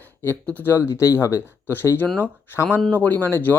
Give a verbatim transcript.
একটু তো জল দিতেই হবে। তো সেই জন্য সামান্য পরিমাণে জল